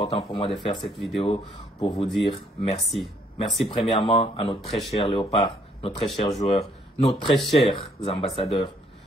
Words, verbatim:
important pour moi de faire cette vidéo pour vous dire merci. Merci premièrement à notre très cher Léopard, notre très cher joueur, nos très chers ambassadeurs.